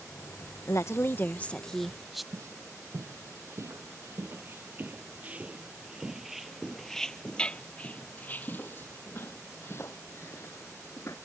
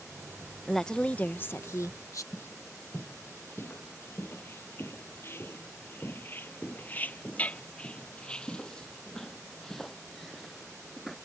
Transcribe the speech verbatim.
"Let a leader," said he,